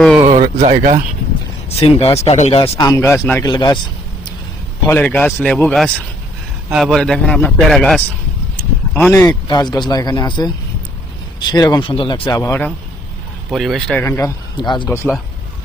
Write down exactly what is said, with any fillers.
জায়গা, সিম গাছ, কাঁঠাল গাছ, আম গাছ, নারকেল গাছ, ফলের গাছ, লেবু গাছ, তারপরে দেখেন আপনার পেয়ারা গাছ, অনেক গাছ গাছলা এখানে আছে। সেরকম সুন্দর লাগছে আবহাওয়াটা, পরিবেশটা এখানকার গাছ গাছলা।